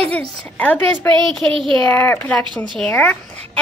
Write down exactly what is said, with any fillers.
It's L P S Birdie Kitty here, Productions here.